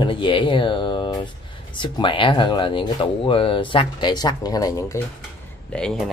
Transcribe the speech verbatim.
nó dễ uh, sức mẻ hơn là những cái tủ uh, sắt, kệ sắt như thế này, những cái để như thế này.